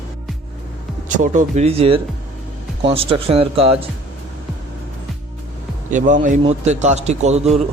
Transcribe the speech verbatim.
ছোট ব্রিজের কনস্ট্রাকশনের কাজ এবং এই মুহূর্তে কাজটি কতদূর